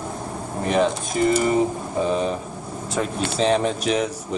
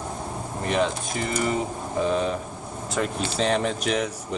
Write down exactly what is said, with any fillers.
We got two uh, turkey sandwiches with